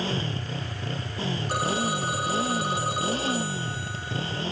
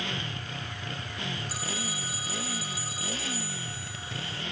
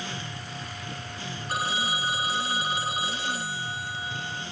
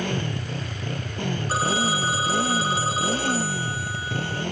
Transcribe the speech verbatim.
(no speech)